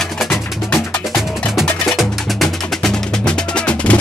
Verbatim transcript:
(no speech)